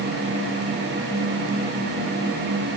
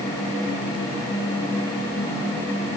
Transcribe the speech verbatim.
(no speech)